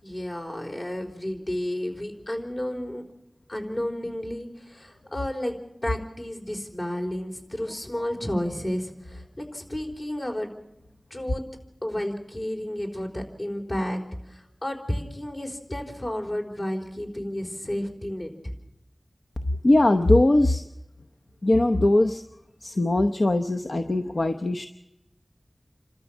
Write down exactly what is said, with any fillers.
Yeah, every day we unknown unknowingly uh, like practice this balance through small choices, like speaking our truth while caring about the impact, or taking a step forward while keeping a safety net. Yeah, those, you know, those small choices, I think, quietly